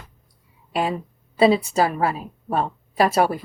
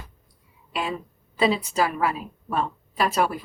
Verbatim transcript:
and then it's done running. Well, that's all we've